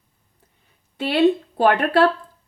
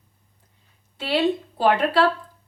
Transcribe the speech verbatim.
तेल quarter cup,